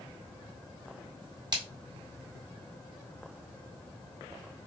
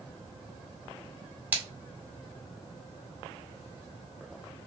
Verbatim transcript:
(no speech)